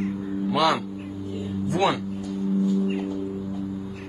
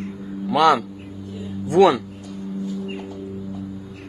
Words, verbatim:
Мам, вон.